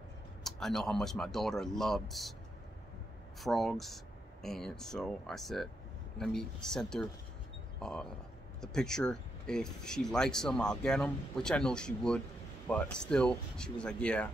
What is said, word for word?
I know how much my daughter loves frogs, and so I said, let me send her uh, the picture. If she likes them, I'll get them, which I know she would, but still, she was like, yeah,